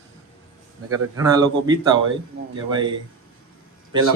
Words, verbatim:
નકર ઘણા લોકો બીતા હોય કે ભાઈ પેલા